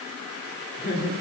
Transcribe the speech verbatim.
(no speech)